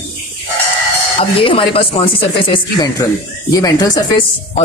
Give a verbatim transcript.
अब ये हमारे पास कौन सी सरफेस है इसकी, वेंट्रल। ये वेंट्रल सरफेस और